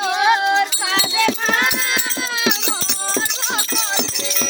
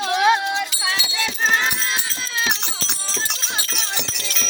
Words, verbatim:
তোর কাছে